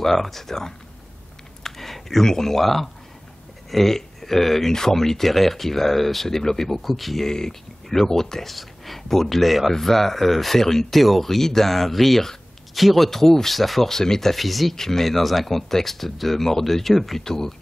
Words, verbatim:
et cetera. Humour noir et euh, une forme littéraire qui va se développer beaucoup, qui est le grotesque. Baudelaire va euh, faire une théorie d'un rire qui retrouve sa force métaphysique, mais dans un contexte de mort de Dieu plutôt.